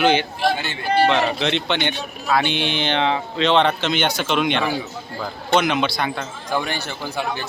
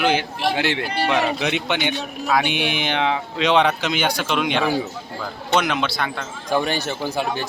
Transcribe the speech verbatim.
गरीब आहे. बरं, गरीब पण आहेत आणि व्यवहारात कमी जास्त करून घ्या. बरं, फोन नंबर सांगता? चौऱ्याऐंशी एकोणसाठ